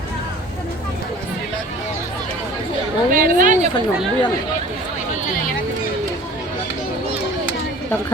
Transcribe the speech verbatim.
โอ้ขนมเบื้อง